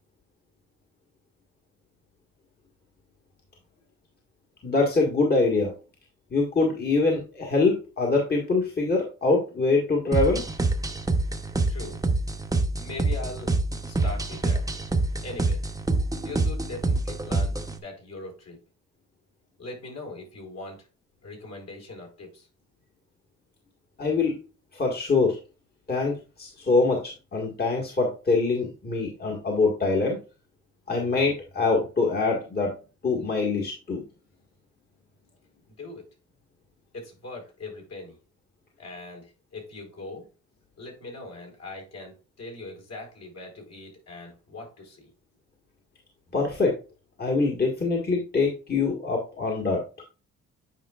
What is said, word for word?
That's a good idea. You could even help other people figure out where to travel. True. Maybe I'll start with that. Anyway, you should definitely plan that Euro trip. Let me know if you want recommendation or tips. I will for sure. Thanks so much and thanks for telling me um, about Thailand. I might have to add that to my list too. Do it. It's worth every penny. And if you go, let me know and I can tell you exactly where to eat and what to see. Perfect. I will definitely take you up on that.